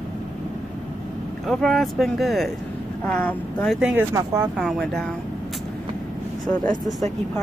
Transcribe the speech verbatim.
overall it's been good. Um, the only thing is my Qualcomm went down, so that's the sucky part.